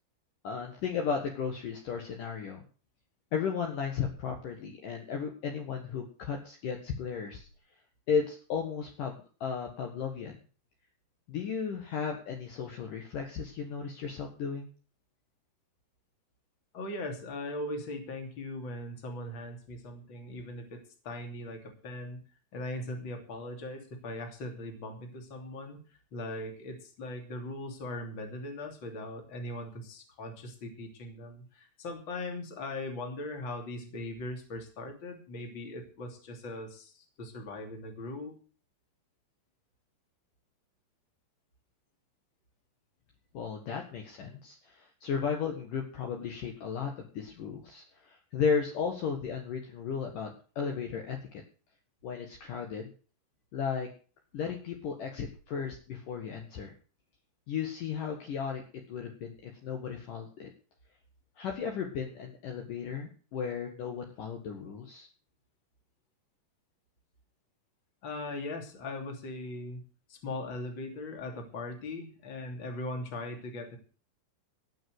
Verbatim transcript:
Uh, think about the grocery store scenario. Everyone lines up properly, and every anyone who cuts gets glares. It's almost Pav, uh, Pavlovian. Do you have any social reflexes you noticed yourself doing? Oh, yes, I always say thank you when someone hands me something, even if it's tiny like a pen, and I instantly apologize if I accidentally bump into someone. Like, it's like the rules are embedded in us without anyone cons- consciously teaching them. Sometimes I wonder how these behaviors were started. Maybe it was just as to survive in a group. Well, that makes sense. Survival in group probably shaped a lot of these rules. There's also the unwritten rule about elevator etiquette. When it's crowded, like letting people exit first before you enter. You see how chaotic it would have been if nobody followed it. Have you ever been in an elevator where no one followed the rules? Uh, yes, I was a small elevator at a party, and everyone tried to get